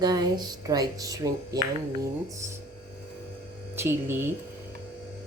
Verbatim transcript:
Guys, dried shrimp yan, mince, chili,